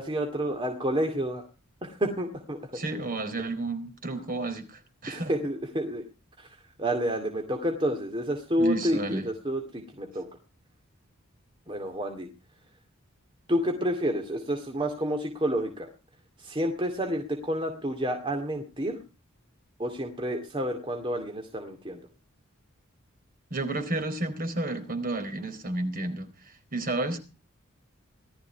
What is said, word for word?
así a otro, al colegio. Sí, o hacer algún truco básico. Dale, dale, me toca entonces. Esa estuvo Listo, tricky, esa dale. estuvo tricky, me toca. Bueno, Juan Di, ¿tú qué prefieres? Esta es más como psicológica. ¿Siempre salirte con la tuya al mentir o siempre saber cuando alguien está mintiendo? Yo prefiero siempre saber cuando alguien está mintiendo. Y sabes,